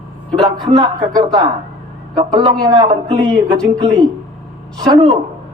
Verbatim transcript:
Kita kena ke kerta, ke pelong yang aman keli, ke jingkeli, sanu.